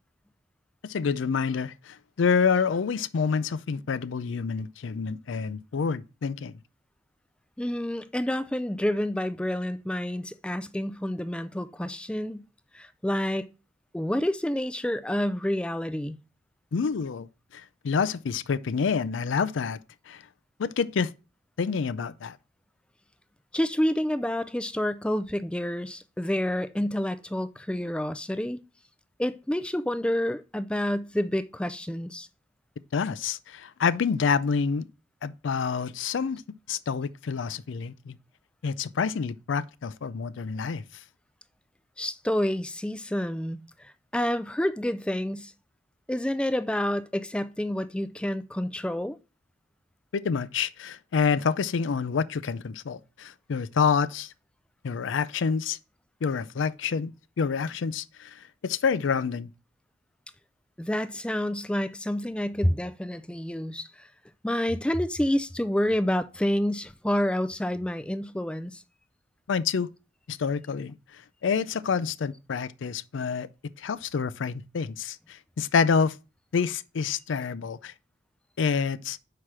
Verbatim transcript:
That's a good reminder. There are always moments of incredible human achievement and forward thinking. Mhm, and often driven by brilliant minds asking fundamental questions like, what is the nature of reality? Ooh, philosophy's creeping in. I love that. What get you th- thinking about that? Just reading about historical figures, their intellectual curiosity, it makes you wonder about the big questions. It does. I've been dabbling about some Stoic philosophy lately. It's surprisingly practical for modern life. Stoicism. I've heard good things. Isn't it about accepting what you can't control? Pretty much. And focusing on what you can control your thoughts, your actions, your reflections, your reactions. It's very grounding. That sounds like something I could definitely use. My tendency is to worry about things far outside my influence. Mine too, historically. It's a constant practice, but it helps to reframe things. Instead of this is terrible, it's